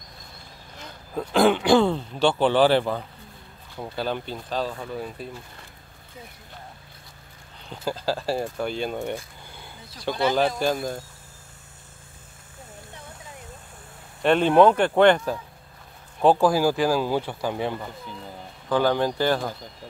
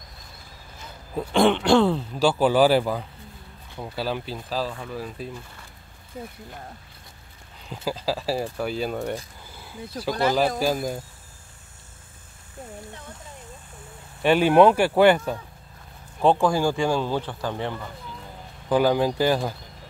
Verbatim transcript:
Dos colores, va. Como que la han pintado solo de encima. Qué chulada. Está lleno de, de chocolate, chocolate anda. El limón que cuesta. Cocos y no tienen muchos también, va. Solamente eso.